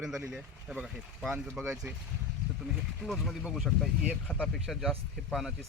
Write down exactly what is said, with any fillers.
झालेली आहे. हे बघा, हे पान जर बघायचे तर तुम्ही हे क्लोजमध्ये बघू शकता. एक हातापेक्षा जास्त हे पानाची